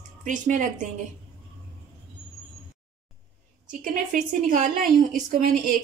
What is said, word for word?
Fridge में रख देंगे। चिकन मैं फ्रिज से निकाल लाई हूँ। इसको मैंने एक